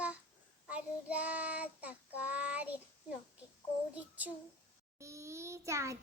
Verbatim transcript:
അരുരാ തക്കാരി നോക്കിക്കോടിച്ചു.